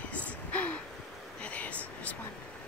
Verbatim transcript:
There it is. There's one.